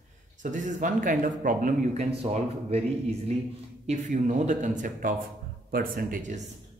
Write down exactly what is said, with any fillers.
So this is one kind of problem you can solve very easily if you know the concept of percentages.